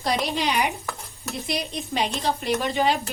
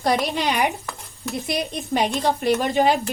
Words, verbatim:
करें हैं ऐड, जिससे इस मैगी का फ्लेवर जो है